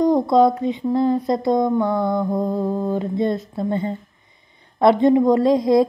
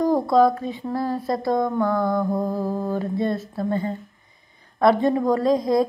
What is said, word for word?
का कृष्ण सतो माहोर्जस्तमः। अर्जुन बोले, हे